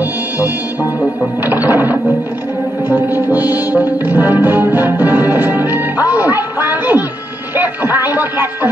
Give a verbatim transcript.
All right, Clown, this time we'll catch the